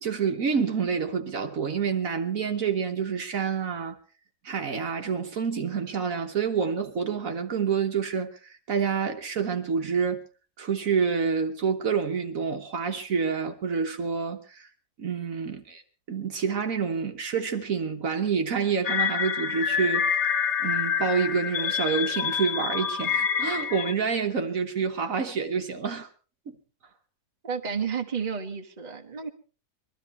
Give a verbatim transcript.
就是运动类的会比较多，因为南边这边就是山啊、海呀、这种风景很漂亮，所以我们的活动好像更多的就是大家社团组织出去做各种运动，滑雪，或者说，嗯，其他那种奢侈品管理专业，他们还会组织去，嗯，包一个那种小游艇出去玩儿一天。我们专业可能就出去滑滑雪就行了。那感觉还挺有意思的。那